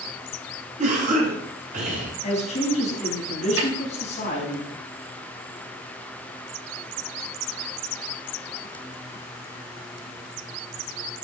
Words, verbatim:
As changes in the conditions of society